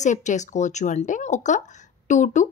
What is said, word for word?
సేపు చేసుకోవచ్చు అంటే ఒక టూ టు